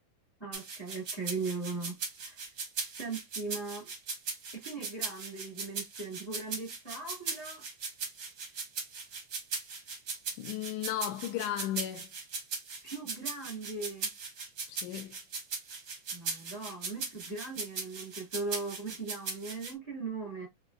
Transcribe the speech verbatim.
Ah, ok, ok, quindi lo conosco. Senti, ma... E quindi è grande di dimensioni, tipo grandezza Aquila? No, più grande. Più grande? Sì. Madonna, a me è più grande, mi viene in mente solo... come si chiama? Non mi viene neanche il nome.